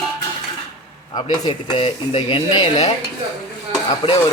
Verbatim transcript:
அப்படியே சேர்த்துட்டு இந்த எண்ணெயில் அப்படியே ஒரு